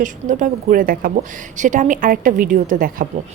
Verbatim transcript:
সুন্দরভাবে ঘুরে দেখাবো সেটা আমি আরেকটা ভিডিওতে দেখাবো।